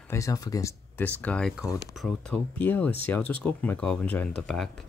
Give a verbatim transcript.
Face off against this guy called Protopia. Let's see, I'll just go for my Galvandra in the back.